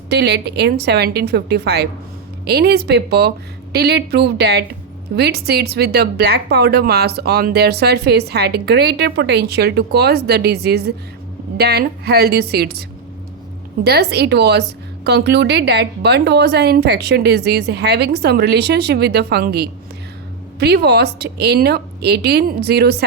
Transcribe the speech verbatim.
Tillett in seventeen fifty-five. In his paper, Tillett proved that wheat seeds with the black powder mass on their surface had greater potential to cause the disease than healthy seeds. Thus, it was concluded that bunt was an infection disease having some relationship with the fungi. Prevost in eighteen oh seven